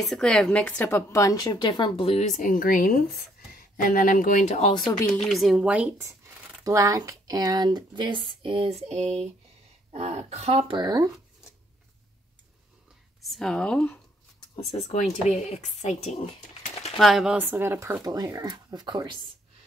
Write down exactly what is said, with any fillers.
Basically, I've mixed up a bunch of different blues and greens. And then I'm going to also be using white, black, and this is a uh, copper. So this is going to be exciting. Well, I've also got a purple here, of course.